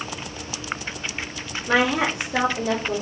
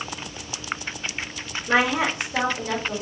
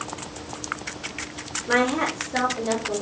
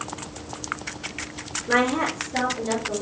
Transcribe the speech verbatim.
My hat stopped enough for